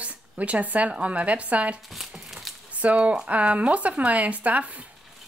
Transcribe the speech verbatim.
which I sell on my website. So um, most of my stuff